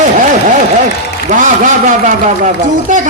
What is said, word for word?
जूते